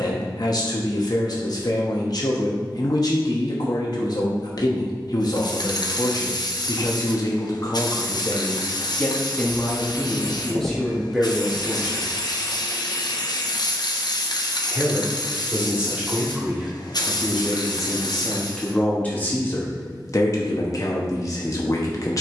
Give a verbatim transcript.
as to the affairs of his family and children, in which indeed, according to his own opinion, he was also very fortunate, because he was able to conquer his enemies. Yet, in my opinion, he was here very unfortunate. Herod was in such great grief as he was ready to send his son to Rome to Caesar, there to give an account of these his wicked control.